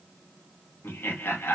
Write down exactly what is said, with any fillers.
(no speech)